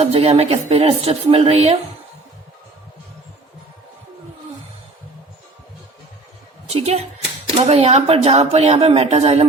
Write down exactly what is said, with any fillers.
सब जगह हमें कैस्पेरियन स्ट्रिप्स मिल रही है। ठीक है, मगर यहाँ पर जहां पर यहाँ पे मेटाजाइलम